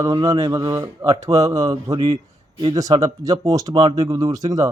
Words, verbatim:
ਉਹਨਾਂ ਨੇ ਮਤਲਬ ਅੱਠ ਸੌਰੀ ਇਹ ਸਾਡਾ ਜਾਂ ਪੋਸਟਮਾਰਟਮ ਜਗਬਦੂਰ ਸਿੰਘ ਦਾ